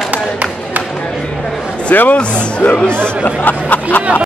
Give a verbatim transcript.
Servus. Servus.